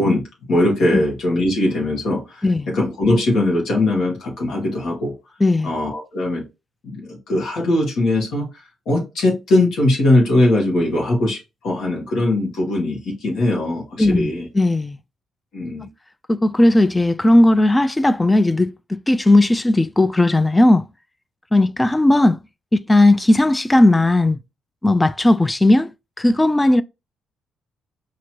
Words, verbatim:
본 뭐 음. 이렇게 좀 인식이 되면서 네. 약간 본업 시간에도 짬나면 가끔 하기도 하고 네. 어 그다음에 그 하루 중에서 어쨌든 좀 시간을 쪼개 가지고 이거 하고 싶어 하는 그런 부분이 있긴 해요 네. 확실히. 네. 아 음. 그거 그래서 이제 그런 거를 하시다 보면 이제 늦 늦게 주무실 수도 있고 그러잖아요. 그러니까 한번 일단 기상 시간만 뭐 맞춰 보시면 그것만이라